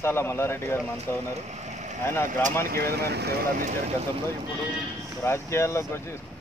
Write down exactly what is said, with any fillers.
చాలా మల్లారెడ్డి గారు మనతో ఉన్నారు. ఆయన గ్రామానికి ఏ విధమైన సేవలు అందించారు గతంలో, ఇప్పుడు రాజకీయాల్లోకి వచ్చి